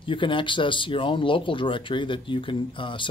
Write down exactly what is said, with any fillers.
You can access your own local directory that you can uh, set